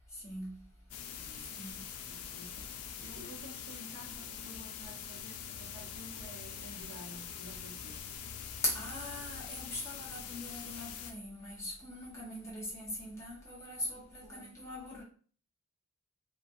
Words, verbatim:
семь. Ah, eu gostava de aprender a tomar por aí, mas como nunca me interessei assim tanto, agora sou praticamente uma burra.